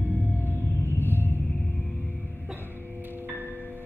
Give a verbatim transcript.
(no speech)